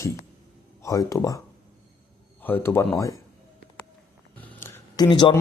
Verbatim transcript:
কি হয়তোবা হয়তোবা নয়। তিনি জন্ম